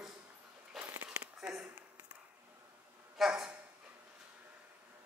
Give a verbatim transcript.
six, quatre.